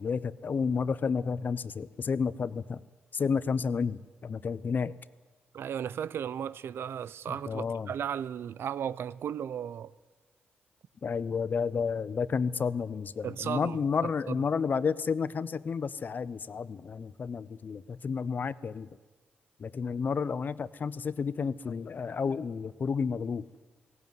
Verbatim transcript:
اللي هي كانت أول مرة خدنا فيها خمسة صفر، خسرنا خدنا خ- خسرنا خمسة منهم لما كانت هناك. ايوه انا فاكر الماتش ده الصراحه، كنت بتفرج اه، عليه على القهوه وكان كله أيوه، ده ده ده كانت صدمة بالنسبة لنا. المرة اتصدم المرة اتصدم. المرة اللي بعدها كسبنا خمسة اتنين بس عادي، صعدنا يعني وخدنا البطولة، كانت في المجموعات تقريبا. لكن المرة الأولانية بتاعت خمسة صفر دي كانت في ال- أو الخروج المغلوب.